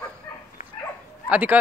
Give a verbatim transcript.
అధికారులు